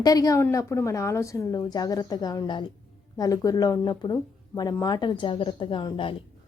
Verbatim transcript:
ఒంటరిగా ఉన్నప్పుడు మన ఆలోచనలు జాగ్రత్తగా ఉండాలి. నలుగురిలో ఉన్నప్పుడు మన మాటలు జాగ్రత్తగా ఉండాలి.